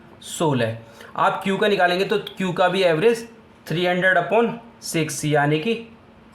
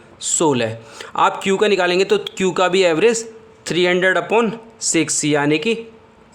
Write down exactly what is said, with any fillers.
सोलह। आप क्यू का निकालेंगे तो क्यू का भी average three hundred upon six यानी कि